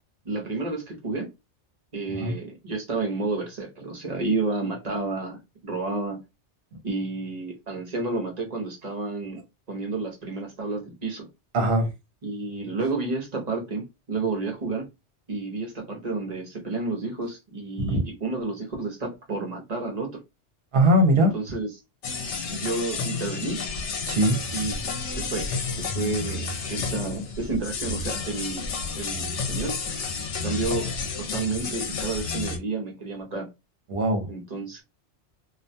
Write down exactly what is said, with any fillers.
La primera vez que jugué, Ajá. eh, yo estaba en modo berserker, o sea, iba, mataba, robaba, y al anciano lo maté cuando estaban poniendo las primeras tablas del piso. Ajá. Y luego vi esta parte, luego volví a jugar y vi esta parte donde se pelean los hijos y uno de los hijos está por matar al otro. Ajá, mira. Entonces yo intervení Sí. y se fue, se fue esta, esta interacción, o sea, el, el señor cambió totalmente y cada vez que me veía me quería matar. Wow. Entonces,